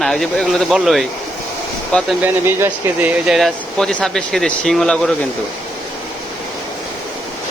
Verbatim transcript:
না ওই যে এগুলো তো বললোই প্রথম বেনে বিশ বাইশ কেজি, ওই যে পঁচিশ ছাব্বিশ কেজি শিংওয়ালা গরু কিন্তু।